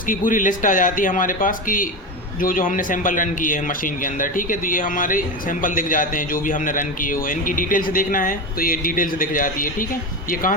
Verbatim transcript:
इसकी पूरी लिस्ट आ जाती है हमारे पास कि जो जो हमने सैंपल रन किए हैं मशीन के अंदर, ठीक है। तो ये हमारे सैंपल दिख जाते हैं जो भी हमने रन किए हुए हैं। इनकी डिटेल्स देखना है तो ये डिटेल्स दिख जाती है, ठीक है। ये कहाँ